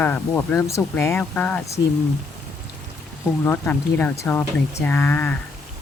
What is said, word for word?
บวบเริ่มสุกแล้วก็ชิมปรุงรสตามที่เราชอบเลยจ้า